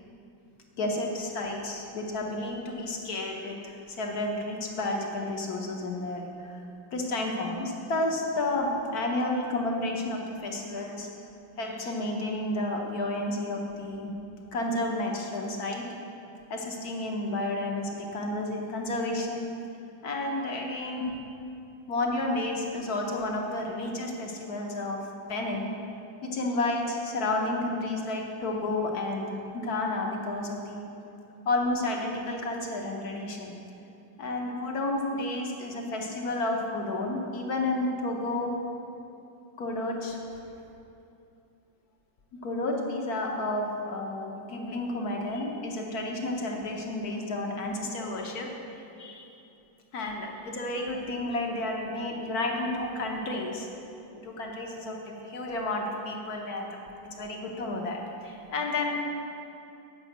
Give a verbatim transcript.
Gaseous sites, which are believed to be scarce with several rich biological resources in their pristine forms. Thus, the annual commemoration of the festivals helps in maintaining the buoyancy of the conserved natural site, assisting in biodiversity conversa- conservation, and again, Mondial Days is also one of the religious festivals of Benin, which invites surrounding countries like Togo and Ghana because of the almost identical culture and tradition. And Wudon Days is a festival of Wudon. Even in Togo, Godoch, Godoch Pizza of uh, Gibling Kumagan is a traditional celebration based on ancestor worship, and it's a very good thing like they are uni- uniting two countries. Two countries is of a huge amount of people, and it's very good to know that. And then